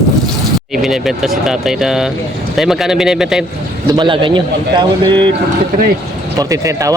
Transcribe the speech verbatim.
Binibenta si tatay na... Tayo, magkano binibenta yung dumalaga nyo? Ang tawag ni forty-three. forty-three tawa?